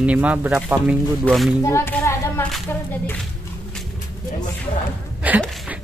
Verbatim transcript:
Ini mah berapa minggu? Dua minggu. Gara-gara ada masker jadi. Jadi masker.